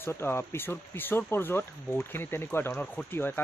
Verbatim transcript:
পিছৰ পিছৰ পৰ্যায়ত বহুতখিনি তেনেকুৱা ধৰণৰ ক্ষতি হয়।